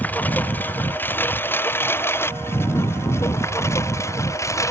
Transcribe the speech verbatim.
(no speech)